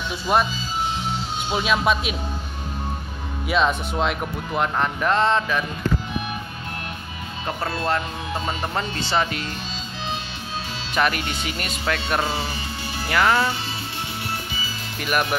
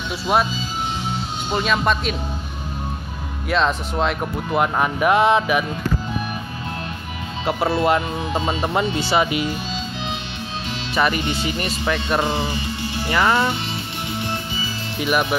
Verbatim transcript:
seratus watt, spoolnya empat in. Ya, sesuai kebutuhan Anda dan keperluan teman-teman bisa dicari di sini spekernya. Bila ber